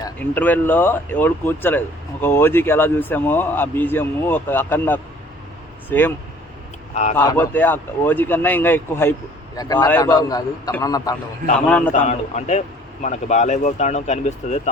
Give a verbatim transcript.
ఇంటర్వెల్లో ఎవరు కూర్చోలేదు. ఒక ఓజీకి ఎలా చూసామో ఆ బీజిఎం ఒక అఖండ సేమ్, కాకపోతే ఓజీ కన్నా ఇంకా ఎక్కువ హైప్. బాలయ్య బాబు కాదు, తమనన్న తాండవం. తమనన్న తాండవం అంటే మనకు బాలయ్య బాబు తాండవం కనిపిస్తుంది.